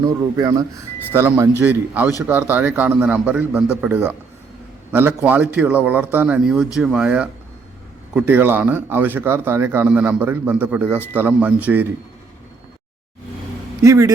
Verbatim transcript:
നൂറ് രൂപയാണ്. സ്ഥലം മഞ്ചേരി. ആവശ്യക്കാർ താഴെ കാണുന്ന നമ്പറിൽ ബന്ധപ്പെടുക. നല്ല ക്വാളിറ്റിയുള്ള വളർത്താൻ അനുയോജ്യമായ കുട്ടികളാണ്. ആവശ്യക്കാർ താഴെ കാണുന്ന നമ്പറിൽ ബന്ധപ്പെടുക. സ്ഥലം മഞ്ചേരി. ഈ വീഡിയോ